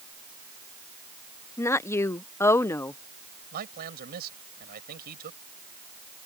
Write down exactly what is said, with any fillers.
Not you. Oh, no. My plans are missing, and I think he took